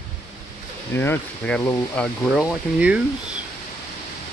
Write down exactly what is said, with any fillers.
You know, I got a little uh, grill I can use.